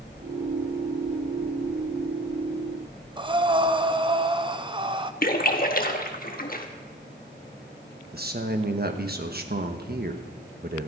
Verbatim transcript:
The sign may not be so strong here, but it